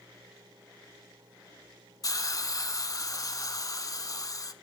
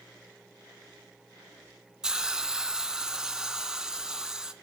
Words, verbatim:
(no speech)